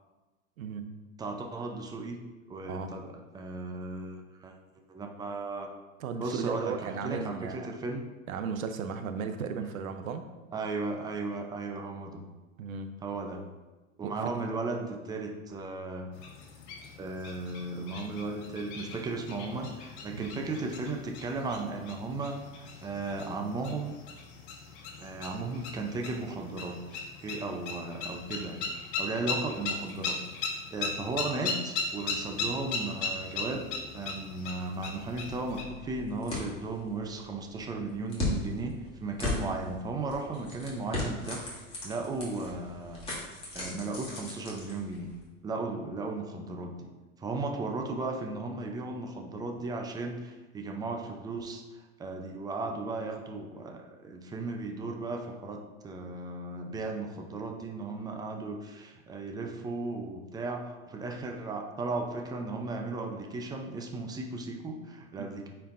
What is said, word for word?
مم. بتاع طه الدسوقي اه، وبتاع آه لما طه الدسوقي بص ده اقول اللي هو لك كان احكي لك عن عامل فكرة الفيلم. كان عامل مسلسل مع احمد مالك تقريبا في رمضان. ايوه ايوه ايوه هو ده. امم. هو ده. ومعاهم فاكر. الولد التالت آه آه معاهم الولد التالت مش فاكر اسمه عموما. لكن فكرة الفيلم بتتكلم عن ان هما آه عمهم آه عمهم كان تاجر مخدرات. اوكي او او كده يعني. او له علاقة بالمخدرات. آه فهو مات وساب لهم آه جواب آم، مع المحامي بتاعه مكتوب فيه ان هو سايب لهم ورث خمستاشر مليون جنيه في مكان معين. فهم راحوا المكان المعين ده لقوا آه، آه، ما لقوش خمستاشر مليون جنيه. لقوا لقوا المخدرات دي. فهم اتورطوا بقى في ان هم يبيعوا المخدرات دي عشان يجمعوا الفلوس آه، دي. وقعدوا بقى ياخدوا آه، الفيلم بيدور بقى في حوارات آه، بيع المخدرات دي. ان هم قعدوا آه، يلفوا وبتاع. وفي الاخر طلعوا بفكرة ان هم يعملوا ابلكيشن اسمه سيكو سيكو. الابليكيشن